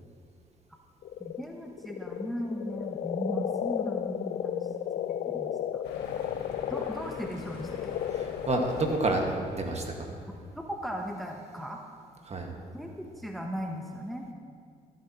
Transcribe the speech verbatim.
出口がないね。そうなのに脱出できました。ど、どうしてでしょうでしたっけ？はどこから出ましたか？どこから出たか？はい。出口がないんですよね。